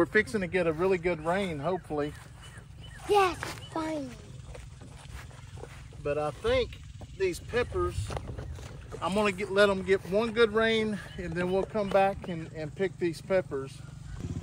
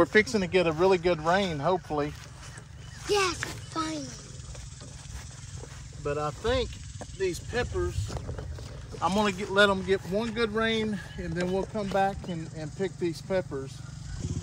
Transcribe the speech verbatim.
We're fixing to get a really good rain, hopefully. Yes, fine. But I think these peppers, I'm gonna get, let them get one good rain, and then we'll come back and, and pick these peppers.